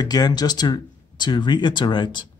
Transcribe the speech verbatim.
Again, just to, to reiterate,